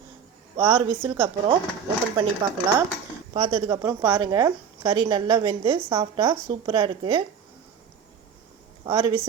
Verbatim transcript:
ஆறு விசிலுக்கு அப்புறம் ஓப்பன் பண்ணி பார்க்கலாம். பார்த்ததுக்கப்புறம் பாருங்கள், கறி நல்லா வெந்து சாஃப்டாக சூப்பராக இருக்குது. ஆறு விசில்